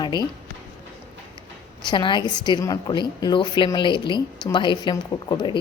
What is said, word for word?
ಮಾಡಿ ಚೆನ್ನಾಗಿ ಸ್ಟಿರ್ ಮಾಡ್ಕೊಳ್ಳಿ. ಲೋ ಫ್ಲೇಮಲ್ಲೇ ಇರಲಿ, ತುಂಬ ಹೈ ಫ್ಲೇಮ್ ಕೊಟ್ಕೋಬೇಡಿ.